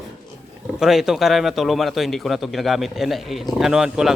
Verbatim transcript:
Pero itong karami na to, luma na to, hindi ko na to ginagamit. And, anuhan ko lang,